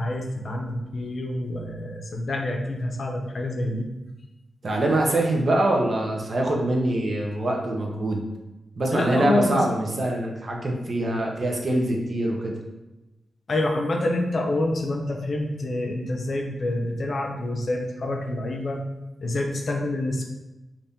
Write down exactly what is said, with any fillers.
عايز تتعلم ايه، وصدقني اكيد هساعدك في حاجه زي دي. تعليمها سهل بقى ولا هياخد مني وقت ومجهود؟ بسمع ان لا هي لعبه هو بص، صعبه، مش سهل انك تتحكم فيها فيها سكيلز كتير وكده. ايوه عامة انت اونس ما انت فهمت انت ازاي ب- بتلعب وازاي بتحرك اللعيبة، ازاي بتستخدم